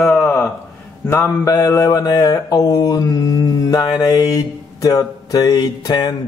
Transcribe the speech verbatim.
Uh, number eleven, oh nine eight, thirty, ten.